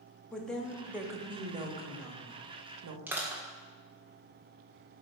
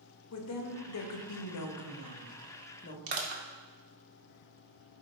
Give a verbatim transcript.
With them, there could be no command. No.